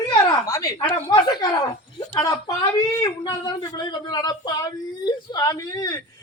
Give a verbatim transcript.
மாமி அட மோசக்காரா அட பாவி உன்னால தான் இந்த விலை வந்து அட பாவி சுவாமி